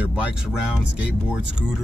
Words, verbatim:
Their bikes around, skateboards, scooters.